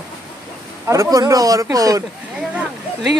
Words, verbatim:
Ada pun, ada pun.